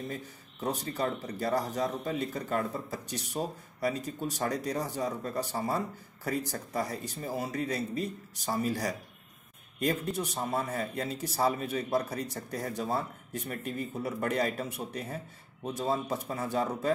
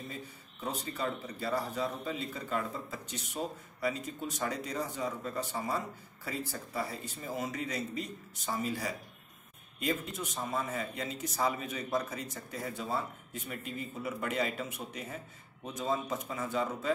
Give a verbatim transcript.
में grocery card पर ग्यारह हजार रुपये, लिकर कार्ड पर पच्चीस सौ, यानी कि कुल साढ़े तेरह हजार रुपये का सामान खरीद सकता है। इसमें ऑनरी रैंक भी शामिल है। एफडी जो सामान है यानी कि साल में जो एक बार खरीद सकते हैं जवान, जिसमें टीवी, कूलर, बड़े आइटम्स होते हैं, वो जवान पचपन हजार रुपये